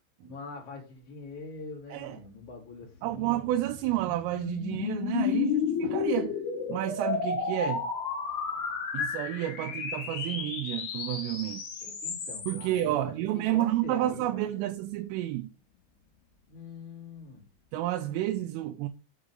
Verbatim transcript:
Uma lavagem de dinheiro, né, É, mano? Um bagulho alguma assim. coisa assim, uma lavagem de dinheiro, né? Aí justificaria. Mas sabe o que que é? Isso aí é para tentar fazer mídia, provavelmente. E- Então, Porque, aí ó, eu que mesmo pode não ser, estava aí. sabendo dessa C P I. Hum, Então, às vezes, o,